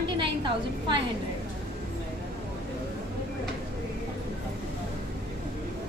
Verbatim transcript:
twenty-nine thousand five hundred.